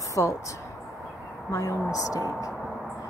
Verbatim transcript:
fault, my own mistake.